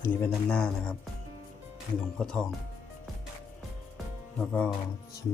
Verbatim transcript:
อันนี้เป็นด้านหน้านะครับหลวงพ่อทองแล้วก็